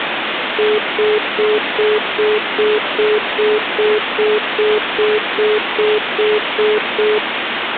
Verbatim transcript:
(no speech)